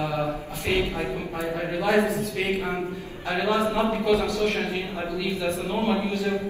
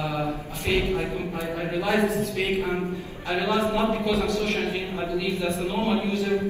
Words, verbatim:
uh, a fake. I, I, I realize this is fake, and I realize not because I'm social engineering. I believe that a normal user